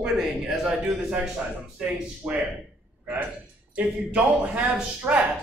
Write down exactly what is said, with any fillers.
opening as I do this exercise. I'm staying square. Okay? If you don't have straps,